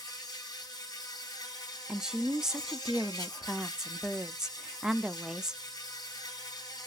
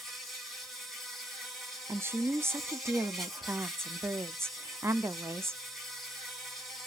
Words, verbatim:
And she knew such a deal about plants and birds and their ways.